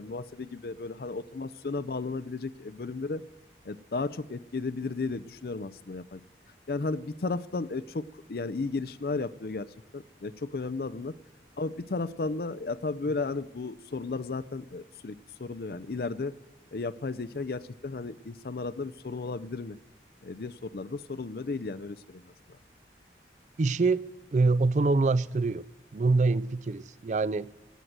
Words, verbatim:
muhasebe gibi böyle hani otomasyona bağlanabilecek bölümlere e, daha çok etki edebilir diye de düşünüyorum aslında yapay. Yani hani bir taraftan e, çok yani iyi gelişmeler yapıyor gerçekten. E, çok önemli adımlar. Ama bir taraftan da ya tabii böyle hani bu sorular zaten e, sürekli soruluyor yani. İleride e, yapay zeka gerçekten hani insanlar adına bir sorun olabilir mi e, diye sorular da sorulmuyor değil yani öyle söyleyeyim aslında. İşi e, otonomlaştırıyor. Bunda hemfikiriz. Yani